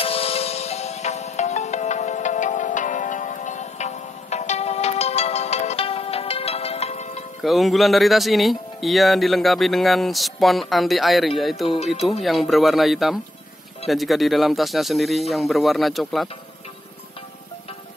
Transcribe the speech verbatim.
Keunggulan dari tas ini, ia dilengkapi dengan spons anti air, yaitu itu yang berwarna hitam. Dan jika di dalam tasnya sendiri yang berwarna coklat.